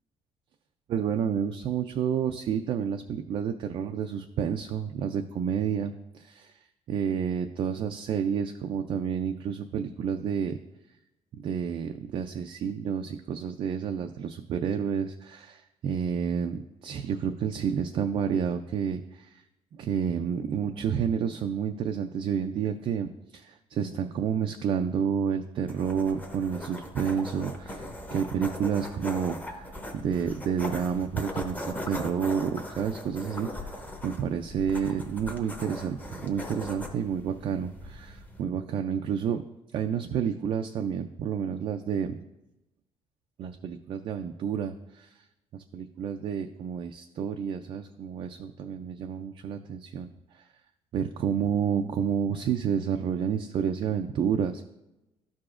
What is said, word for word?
Pues bueno, a mí me gusta mucho, sí, también las películas de terror, de suspenso, las de comedia, eh, todas esas series, como también incluso películas de, de, de asesinos y cosas de esas, las de los superhéroes. Eh, sí, yo creo que el cine es tan variado que, que muchos géneros son muy interesantes y hoy en día que se están como mezclando el terror con el suspenso, que hay películas como de, de drama, pero también con terror, ¿sabes? Cosas así. Me parece muy interesante, muy interesante y muy bacano, muy bacano. Incluso hay unas películas también, por lo menos las de las películas de aventura, las películas de como de historia, ¿sabes? Como eso también me llama mucho la atención. Ver cómo, cómo sí se desarrollan historias y aventuras